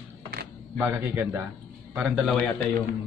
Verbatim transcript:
Magkakiganda. Parang dalawa yata yung